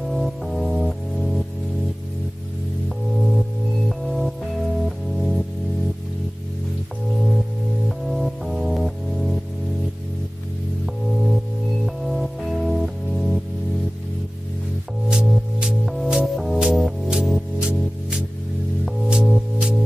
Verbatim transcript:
(no speech)